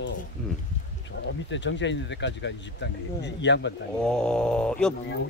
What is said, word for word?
음. 저 밑에 정자 있는 데까지가 이 집 땅이 이, 이 양반 땅이. 오, 옆